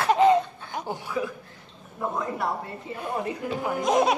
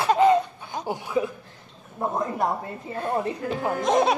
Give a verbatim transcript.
我脑没听到，我的是反应。